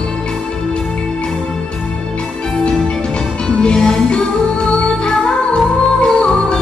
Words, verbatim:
Nhà